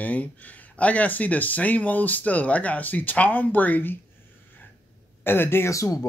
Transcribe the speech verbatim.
game. I gotta see the same old stuff. I gotta see Tom Brady at a damn Super Bowl.